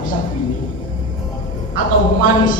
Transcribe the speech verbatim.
sa piling atau manusia.